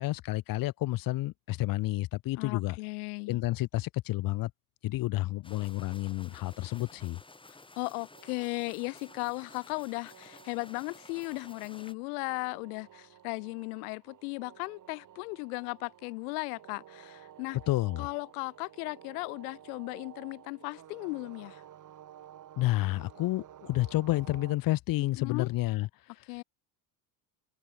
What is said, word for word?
Ya sekali-kali aku mesen es teh manis, tapi itu juga Oke. intensitasnya kecil banget. Jadi udah mulai ngurangin hal tersebut sih. Oh, oke. Iya sih, Kak. Wah, Kakak udah hebat banget sih, udah ngurangin gula, udah rajin minum air putih, bahkan teh pun juga nggak pakai gula ya, Kak. Nah, Betul. kalau Kakak kira-kira udah coba intermittent fasting belum ya? Nah, aku udah coba intermittent fasting Mhm, sebenarnya. oke.